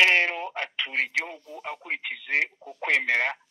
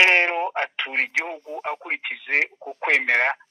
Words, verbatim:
rero atura igihugu akurikije uko kwemera